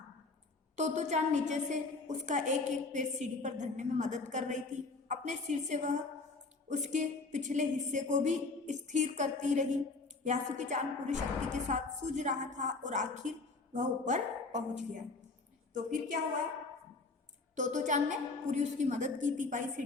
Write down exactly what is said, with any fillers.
तोतो चान नीचे से उसका एक एक पैर सीढ़ी पर धरने में मदद कर रही थी। अपने सिर से वह उसके पिछले हिस्से को भी स्थिर करती रही। यासुकी चान पूरी शक्ति के साथ सूझ रहा था और आखिर वह ऊपर पहुंच गया। तो फिर क्या हुआ, तोतो चान ने पूरी उसकी मदद की थी पाई